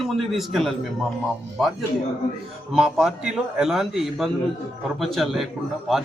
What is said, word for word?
ముందుకు తీసుకెళ్ళాలి. మేము మా మా బాధ్యత మా పార్టీలో ఎలాంటి ఇబ్బందులు పొరపచ్చాలు లేకుండా